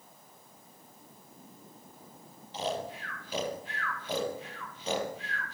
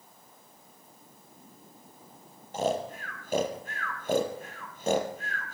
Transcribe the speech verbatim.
(no speech)